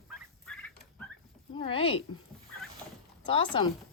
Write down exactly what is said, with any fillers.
All right, it's awesome.